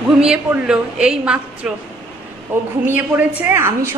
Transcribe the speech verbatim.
ঘুমিয়ে পড়লো এই মাত্র, ও ঘুমিয়ে পড়েছে। আমি